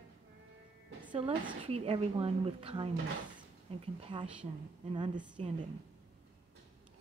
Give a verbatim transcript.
So let's treat everyone with kindness and compassion and understanding.